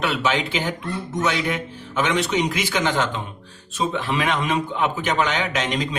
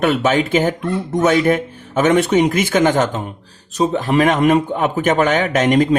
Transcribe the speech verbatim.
Total bite क्या है, to to bite है। अगर मैं इसको इंक्रीज करना चाहता हूँ, सो हमने हमने आपको क्या पढ़ाया, डायनेमिक